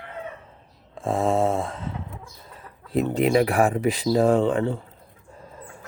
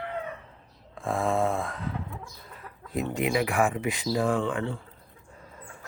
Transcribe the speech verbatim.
uh, hindi nag-harvest ng ano